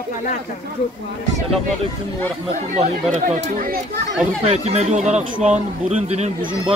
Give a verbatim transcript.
Selamünaleyküm ve rahmetullahi ve berekatuhu. Avrupa Eğitim Eli olarak şu an Burundi'nin Bujumbura